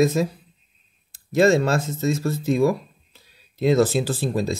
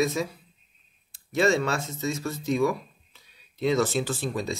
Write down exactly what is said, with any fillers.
Y además este dispositivo tiene doscientos cincuenta y